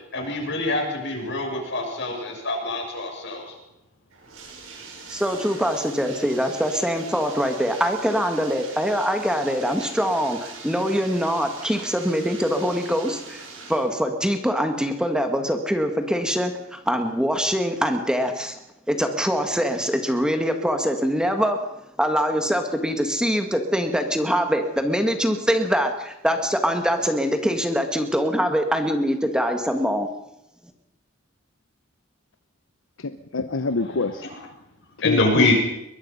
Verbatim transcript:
And we really have to be real with ourselves and stop lying to ourselves. So true, Pastor Jesse. That's that same thought right there. I can handle it. I, I got it. I'm strong. No, you're not. Keep submitting to the Holy Ghost for, for deeper and deeper levels of purification and washing and death. It's a process. It's really a process. Never allow yourself to be deceived to think that you have it. The minute you think that, that's, the, and that's an indication that you don't have it and you need to die some more. Okay, I, I have a request. In the weed.